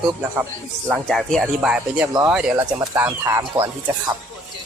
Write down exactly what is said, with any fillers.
ปุ๊บนะครับหลังจากที่อธิบายไปเรียบร้อยเดี๋ยวเราจะมาตามถามก่อนที่จะขับ